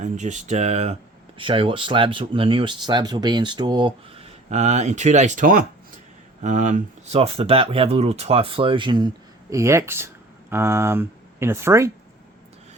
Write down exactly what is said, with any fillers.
and just uh, show you what slabs, the newest slabs will be in store uh, in two days time. Um, so off the bat we have a little Typhlosion E X um, in a three.